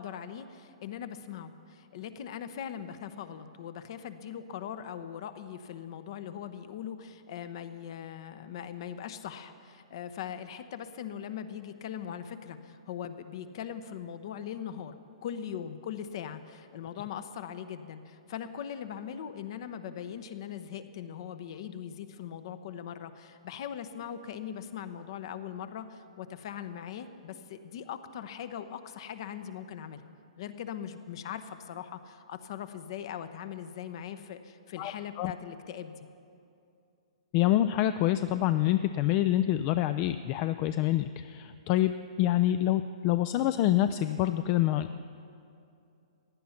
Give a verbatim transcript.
أقدر عليه إن أنا باسمعه، لكن أنا فعلًا باخاف أغلط، وباخاف أدّي له قرار أو رأي في الموضوع اللي هو بيقوله آآ ما ي ما ما يبقاش صح. آآ فالحتّة بس إنه لمّا بييجي يتكلّم وعلى فكرة هو ب بيتكلّم في الموضوع ليل نهار، كل يوم، كل ساعة، الموضوع مأثّر عليه جدًا، فأنا كل اللي باعمله إن أنا ما بابيّنش إن أنا زهقت إن هو بيعيد ويزيد في الموضوع كل مرّة، باحاول أسمعه كإنّي باسمع الموضوع لأول مرّة وأتفاعل معاه، بس دي أكتر حاجة وأقصى حاجة عندي ممكن أعملها، غير كده مش مش عارفة بصراحة أتصرّف إزاي أو أتعامل إزاي معاه في في الحالة بتاعة الاكتئاب دي. هي عمومًا حاجة كويسة طبعًا إن أنتِ بتعملي اللي أنتِ تقدري عليه، دي حاجة كويسة منِّك. طيب يعني لو لو بصينا مثلًا لنفسِك برضه كده ما